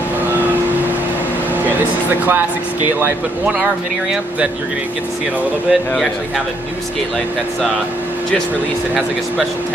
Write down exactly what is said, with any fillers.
Yeah, this is the classic skate light, but on our mini ramp that you're gonna get to see in a little bit, Hell we actually yeah. have a new skate light that's uh, just released. It has like a special